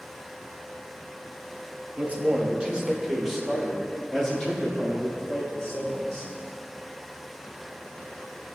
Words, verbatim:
What's more, the two spectators startled as he took it from him to fight the Soviets.